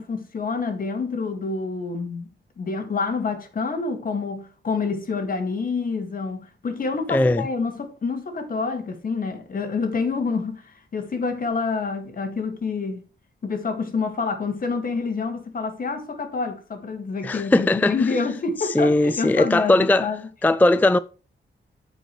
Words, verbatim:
funciona dentro do... Dentro, lá no Vaticano, como, como eles se organizam? Porque eu não faço É, ideia, eu não sou, não sou católica, assim, né? Eu, eu tenho... Eu sigo aquela, aquilo que o pessoal costuma falar. Quando você não tem religião, você fala assim, ah, sou católico, só para dizer que que tem Deus. sim, sim. Eu É sou dessa, católica, sabe? católica não